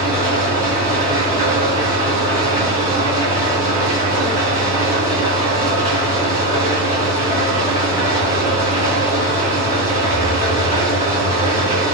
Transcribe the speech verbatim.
(no speech)